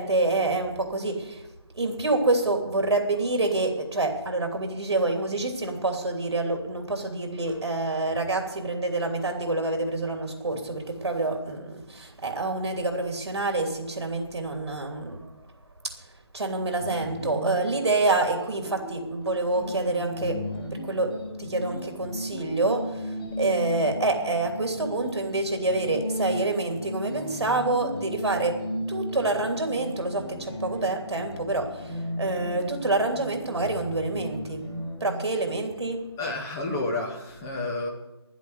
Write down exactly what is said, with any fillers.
è, è un po' così. In più questo vorrebbe dire che, cioè, allora come ti dicevo, i musicisti non posso dire, non posso dirgli eh, ragazzi prendete la metà di quello che avete preso l'anno scorso, perché proprio eh, ho un'etica professionale e sinceramente non, cioè non me la sento. Eh, l'idea, e qui infatti volevo chiedere anche, per quello ti chiedo anche consiglio, eh, è, è a questo punto invece di avere sei elementi come pensavo, di rifare tutto l'arrangiamento, lo so che c'è poco tempo, però eh, tutto l'arrangiamento magari con due elementi. Però che elementi? Eh, allora, eh,